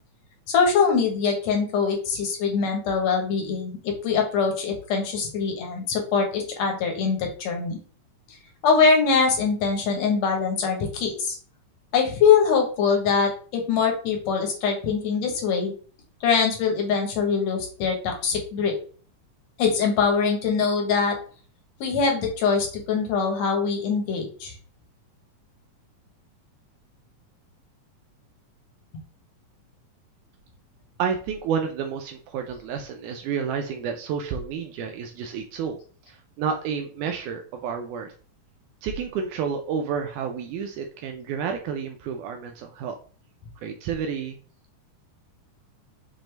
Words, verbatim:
Social media can coexist with mental well being if we approach it consciously and support each other in the journey. Awareness, intention, and balance are the keys. I feel hopeful that if more people start thinking this way, trends will eventually lose their toxic grip. It's empowering to know that we have the choice to control how we engage. I think one of the most important lessons is realizing that social media is just a tool, not a measure of our worth. Taking control over how we use it can dramatically improve our mental health, creativity,